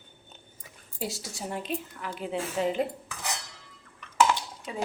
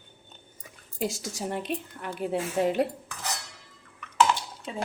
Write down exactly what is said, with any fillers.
ಎಷ್ಟು ಚೆನ್ನಾಗಿ ಆಗಿದೆ ಅಂತ ಹೇಳಿ.